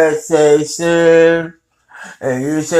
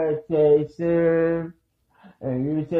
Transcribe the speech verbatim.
sensation, and you say